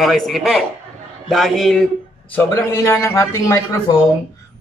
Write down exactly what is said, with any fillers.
Okay, sige po. Dahil sobrang hina ng ating microphone,